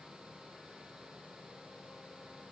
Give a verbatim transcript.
(no speech)